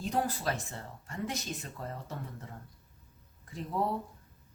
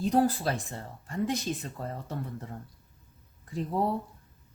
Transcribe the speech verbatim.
이동수가 있어요. 반드시 있을 거예요. 어떤 분들은. 그리고